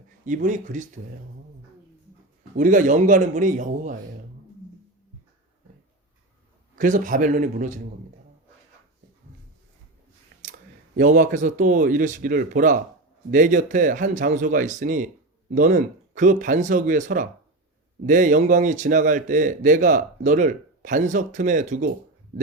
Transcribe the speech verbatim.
이분이 그리스도예요. 우리가 연구하는 분이 여호와예요. 그래서 바벨론이 무너지는 겁니다. 여호와께서 또 이르시기를 보라 내 곁에 한 장소가 있으니 너는 그 반석 위에 서라. 내 영광이 지나갈 때 내가 너를 반석 틈에 두고